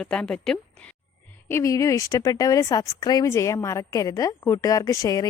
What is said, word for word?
നിർത്താൻ പറ്റും. ഈ വീഡിയോ ഇഷ്ടപ്പെട്ടവർ സബ്സ്ക്രൈബ് ചെയ്യാൻ മറക്കരുത്. കൂട്ടുകാർക്ക് ഷെയർ